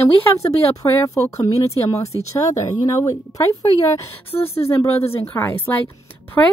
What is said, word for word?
And we have to be a prayerful community amongst each other. You know, pray for your sisters and brothers in Christ. Like, pray